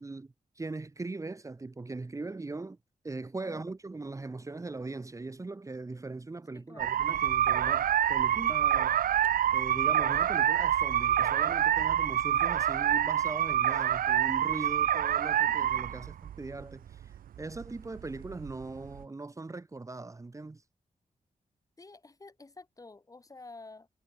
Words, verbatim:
l- quien escribe, o sea, tipo, quien escribe el guión, eh, juega mucho con las emociones de la audiencia. Y eso es lo que diferencia una Sí, película claro. buena con, con una película, eh, digamos, una película de zombies, que solamente tenga como sustos así basados en nada, con un ruido todo loco que, que lo que hace es fastidiarte. Ese tipo de películas no, no son recordadas, ¿entiendes? Sí, es que, exacto, o sea.